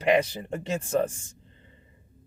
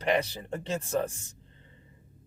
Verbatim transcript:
passion against us.